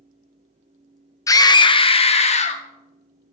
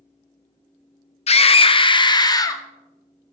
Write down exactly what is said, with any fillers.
(no speech)